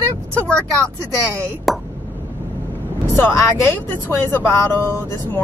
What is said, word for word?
to work out today. So I gave the twins a bottle this morning.